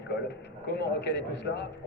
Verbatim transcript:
Comment recaler tout cela?